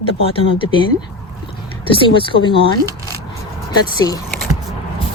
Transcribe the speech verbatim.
the bottom of the bin to see what's going on. Let's see.